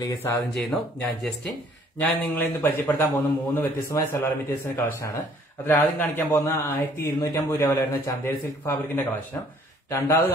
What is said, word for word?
സ്വാഗതം ചെയ്യുന്നു. ഞാൻ ജസ്റ്റിൻ. ഞാൻ നിങ്ങളെ ഇന്ന് പരിചയപ്പെടുത്താൻ പോകുന്ന മൂന്ന് വ്യത്യസ്തമായ സൽവാർ മെറ്റീരിയൽസിന്റെ കളക്ഷനാണ്. അതിൽ ആദ്യം കാണിക്കാൻ പോകുന്ന ആയിരത്തി ഇരുന്നൂറ്റി അമ്പത് രൂപ വില വരുന്ന ചന്ദേരി സിൽക്ക് ഫാബ്രിക്കിന്റെ കളക്ഷനും, രണ്ടാമത്